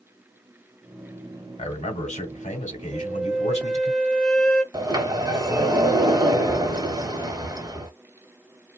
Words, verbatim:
I remember a certain famous occasion when you forced me to...